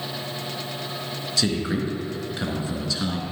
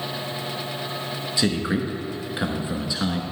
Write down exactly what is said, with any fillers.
City Creek, coming from its high